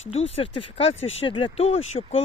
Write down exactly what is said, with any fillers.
Жду сертифікацію ще для того, щоб коли